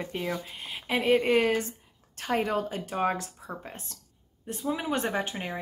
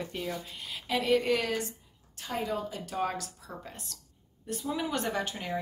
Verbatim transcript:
with you, and it is titled A Dog's Purpose. This woman was a veterinarian